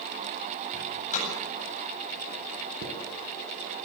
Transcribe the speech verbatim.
(no speech)